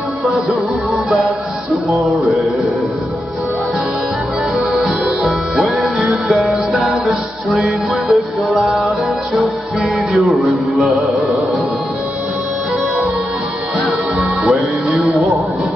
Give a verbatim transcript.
That's amore. When you dance down the street with a cloud at your feet, you're in love. When you walk